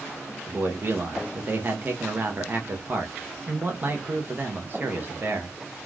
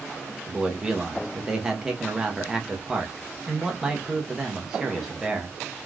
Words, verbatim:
The boys realized that they had taken a rather active part in what might prove to them a serious affair.